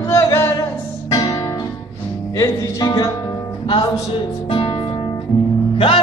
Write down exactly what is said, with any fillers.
ዝገረስ እቲ ጅጋ ኣውሽት